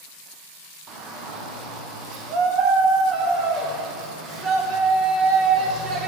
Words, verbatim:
(no speech)